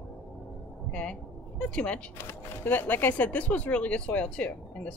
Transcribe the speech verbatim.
Okay, not too much. Because, like I said, this was really good soil too in this